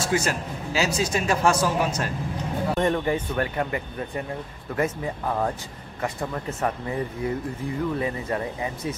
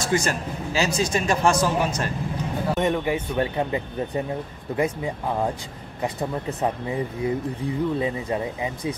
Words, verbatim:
Question M sixteen का first song कौन सा है? Hello guys, welcome back to the channel. तो गाइस मैं आज कस्टमर के साथ में रिव्यू लेने जा रहे हैं एम सी